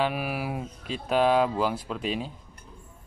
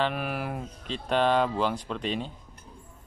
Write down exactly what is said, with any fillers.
Dan kita buang seperti ini.